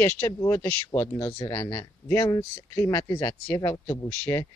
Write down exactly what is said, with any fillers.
Jeszcze było dość chłodno z rana, więc klimatyzację w autobusie